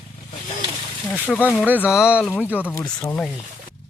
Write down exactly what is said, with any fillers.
একশো কয় মোড়ে জাল মুই কত পরিশ্রম নাকি।